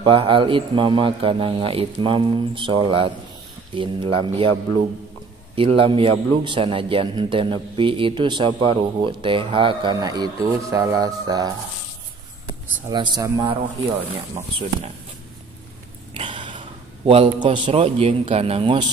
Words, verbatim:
Fa'al itmama kana ngaitmam salat in lam yablug illam yablug sanajan henteu nepi itu saparuhu teha kana itu salasa salasa marohilnya maksudna wal qasra jeung kana ngos